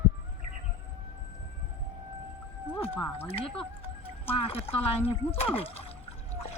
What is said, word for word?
ও বাবা, ইয়ে তো পাঁচের তলায় নিয়ে পুঁতলো।